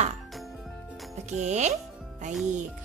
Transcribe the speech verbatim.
Oke, baik.